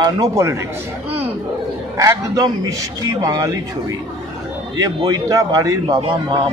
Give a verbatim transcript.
No politics, একদম মিষ্টি বাঙালি ছবি। যে বইটা বাড়ির বাবা মা